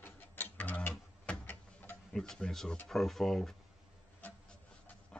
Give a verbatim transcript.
Um, it's been sort of profiled